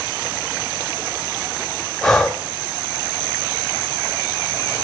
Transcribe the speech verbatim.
(no speech)